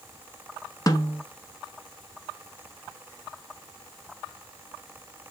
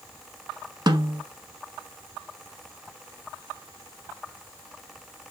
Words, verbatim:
(no speech)